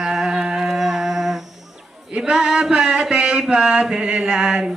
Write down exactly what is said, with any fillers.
Iba pa tay pa